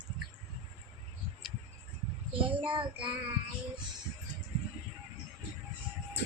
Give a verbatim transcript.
Hello guys.